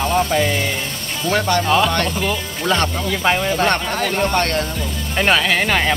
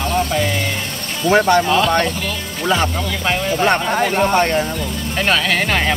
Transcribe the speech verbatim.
ถามว่าไปกูไม่ไปมึงไปกูหลับผมหลับผมเรือไปกันครับผมไอ้หน่อยไอ้หน่อยแอบ